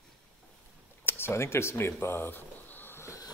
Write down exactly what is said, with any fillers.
So I think there's somebody above.